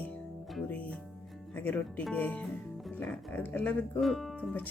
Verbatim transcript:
ಪೂರಿ ಹಾಗೆ ರೊಟ್ಟಿಗೆ ಎಲ್ಲ ಎಲ್ಲರಿಗೂ ತುಂಬ